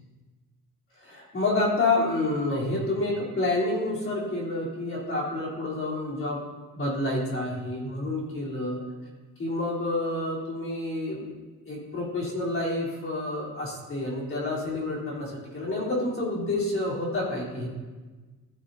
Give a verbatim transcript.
मग आता अं, हे तुम्ही एक प्लॅनिंगनुसार केलं, की आता आपल्याला पुढे जाऊन जॉब बदलायचा आहे म्हणून केलं, की मग अ, तुम्ही एक प्रोफेशनल लाईफ अ, असते आणि त्याला सेलिब्रेट करण्यासाठी केलं. नेमका तुमचा उद्देश होता काय, की हे